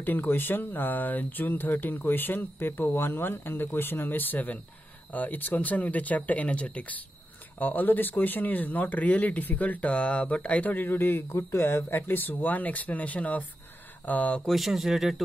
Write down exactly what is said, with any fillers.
thirteen question, uh, June thirteen question, paper one one, and the question number is seven. Uh, it's concerned with the chapter energetics. Uh, although this question is not really difficult, uh, but I thought it would be good to have at least one explanation of uh, questions related to